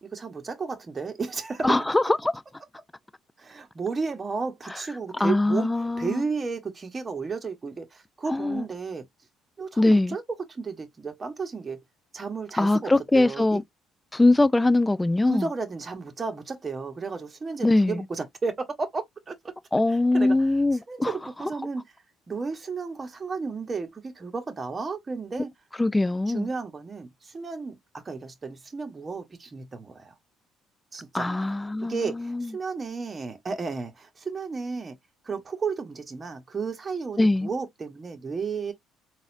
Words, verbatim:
이거 잠 못 잘 것 같은데. 머리에 막 붙이고 그 배 몸 배 아. 위에 그 기계가 올려져 있고 이게 그걸 보는데 '이거 잠 못 네. 잘 것 같은데.' 네 진짜 빵 터진 게 잠을 잘 아 수가 그렇게 없었대요. 해서 이 분석을 하는 거군요. 분석을 해야 되는데 잠을 못 자 못 잤대요. 그래 가지고 수면제를 두 개 네. 먹고 잤대요. 그 내가 어. "수면제를 먹고 자면 너의 수면과 상관이 없는데 그게 결과가 나와?" 어 그랬는데 그러게요. 중요한 거는 수면 아까 얘기하셨더니 수면 무호흡이 중요했던 거예요. 진짜. 이게 아. 수면에 예예. 수면에 그런 코골이도 문제지만 그 사이에 오는 네. 무호흡 때문에 뇌에